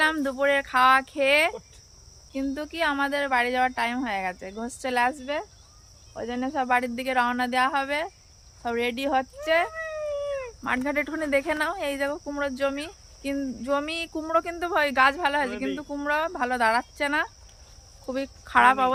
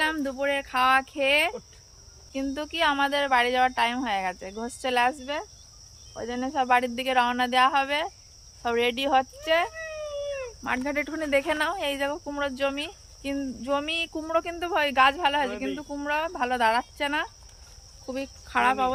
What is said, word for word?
দুপুরের খাওয়া খেয়ে কিন্তু কি আমাদের বাড়ি যাওয়ার টাইম হয়ে গেছে, ঘোষ চলে আসবে, ওই জন্য সব বাড়ির দিকে রওনা দেওয়া হবে, সব রেডি হচ্ছে। মাঠঘাট একটুখানি দেখে নাও, এই দেখো কুমড়োর জমি, জমি কুমড়ো কিন্তু গাছ ভালো হয়েছে কিন্তু কুমড়ো ভালো দাঁড়াচ্ছে না, খুবই খারাপ অবস্থা।